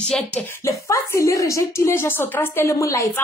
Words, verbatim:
reject le fatshe le rejectile Jesu Kriste le molaetsa